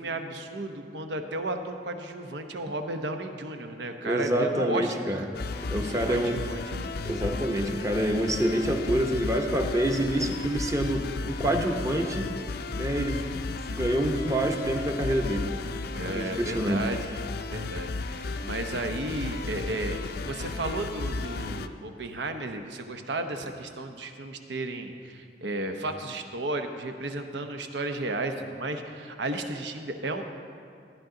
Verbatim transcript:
É absurdo quando até o ator coadjuvante é o Robert Downey júnior, né? O cara Exatamente, é cara. O cara é um... Exatamente, o cara é um excelente ator, assim, em vários papéis, e nesse filme sendo um coadjuvante, né, ele ganhou um dos maiores prêmios da carreira dele. É, é impressionante. Verdade, verdade. Mas aí, é, é, você falou do, do Oppenheimer, você gostava dessa questão dos filmes terem É, fatos históricos, representando histórias reais e tudo mais. A Lista de Schindler é um,